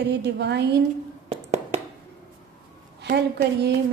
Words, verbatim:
करिए, divine help करिए।